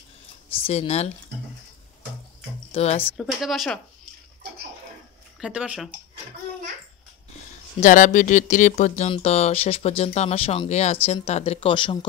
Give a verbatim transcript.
সিনাল তো আজকে খেতে বসো খেতে বসো যারা ভিডিওটি পর্যন্ত শেষ পর্যন্ত আমার সঙ্গে আছেন তাদেরকে অসংখ্য